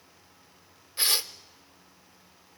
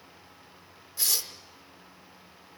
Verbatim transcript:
(no speech)